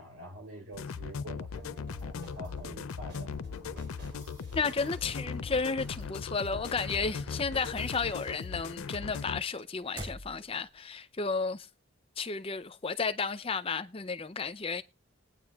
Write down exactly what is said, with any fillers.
然后那周其实过得很愉快，很愉快的。那真的其实真是挺不错的，我感觉现在很少有人能真的把手机完全放下，就其实就活在当下吧，就那种感觉。